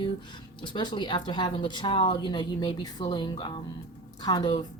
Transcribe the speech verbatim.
you, especially after having a child, you know, you may be feeling um, kind of